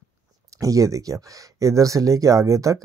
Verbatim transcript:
ये देखिए इधर से लेके आगे तक